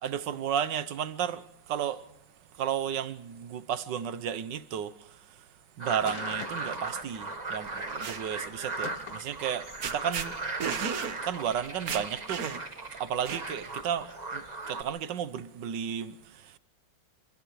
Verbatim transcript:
ada formulanya, cuman ntar kalau kalau yang gua pas gua ngerjain itu barangnya itu nggak pasti yang gue riset ya. Maksudnya kayak kita kan kan waran kan banyak tuh, apalagi kayak kita katakanlah kita mau beli